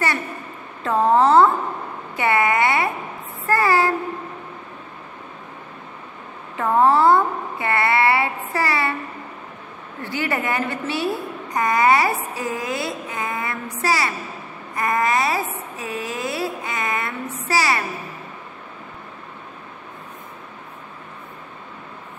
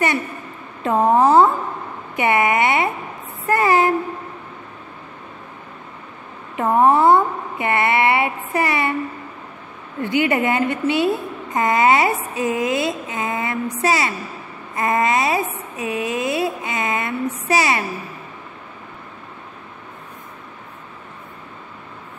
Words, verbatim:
Sam. Tom, cat, Sam. Tom, cat, Sam. Read again with me. S A M, Sam. S A M, Sam.